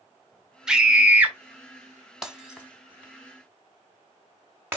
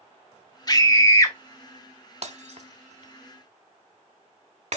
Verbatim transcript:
(no speech)